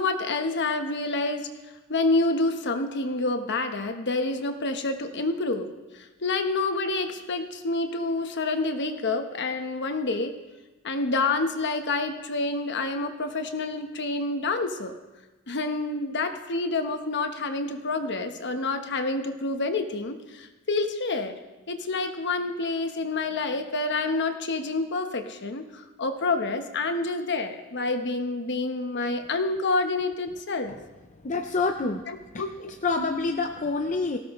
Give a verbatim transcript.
What else I have realized? When you do something you're bad at, there is no pressure to improve. Like nobody expects me to suddenly wake up and one day and dance like I trained, I am a professional trained dancer. And that freedom of not having to progress or not having to prove anything feels rare. It's like one place in my life where I'm not chasing perfection or progress, I'm just there, vibing, being my uncoordinated self. That's so true. It's probably the only